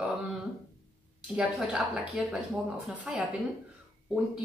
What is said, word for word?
Ähm, die habe ich heute ablackiert, weil ich morgen auf einer Feier bin und die